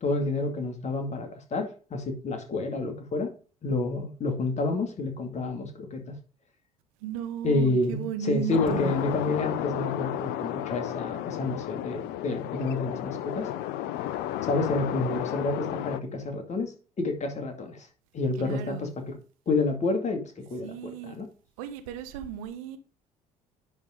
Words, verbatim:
todo el dinero que nos daban para gastar, así la escuela o lo que fuera, lo, lo juntábamos y le comprábamos croquetas. No, y, qué bonito. Sí, sí, porque mi familia antes no tuvo mucha esa, esa noción de, de, digamos, de las mascotas. ¿Sabes? Era como el gato está para que case ratones y que case ratones. Y el perro claro. está pues para que cuide la puerta y pues que cuide sí. la puerta, ¿no? Oye, pero eso es muy